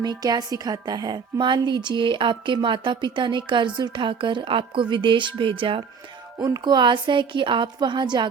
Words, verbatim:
हमें क्या सिखाता है। मान लीजिए आपके माता पिता ने कर्ज उठाकर आपको विदेश भेजा। उनको आस है कि आप वहां जा